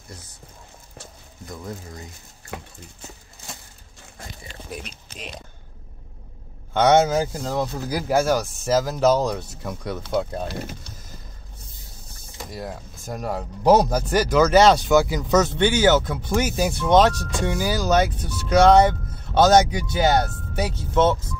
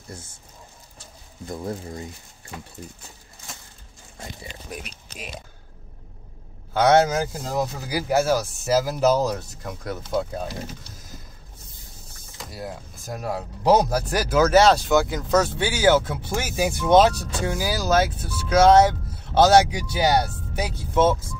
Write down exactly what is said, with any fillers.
is delivery complete. Right there, baby. Yeah. Alright, American, another one for the good. Guys, that was seven dollars to come clear the fuck out here. Yeah, seven dollars. Boom, that's it. DoorDash, fucking first video complete. Thanks for watching. Tune in, like, subscribe, all that good jazz. Thank you, folks.